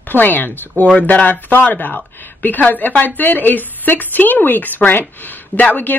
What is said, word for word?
planned or that I've thought about. Because if I did a sixteen week sprint, that would give